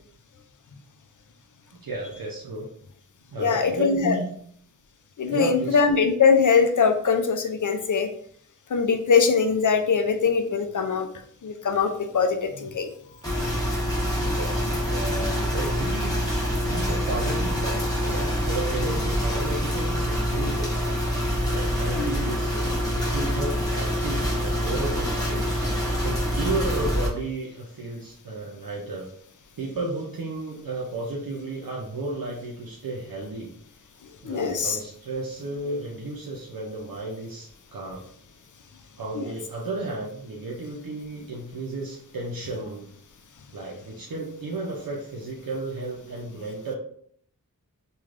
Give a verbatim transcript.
Yes, that's true. Yeah, Uh, it will help. It will yeah, improve please. our mental health outcomes also, we can say. From depression, anxiety, everything it will come out. Will come out with positive thinking. Yes, and I believe the modern science and uh, you know the modern medicine and research and activities will help scientists overcome stress. Your body feels uh, lighter. People who think uh, positively are more likely to stay healthy uh, because Yes. stress uh, reduces when the mind is calm. On the Yes. other hand, negativity increases tension, like which can even affect physical health and mental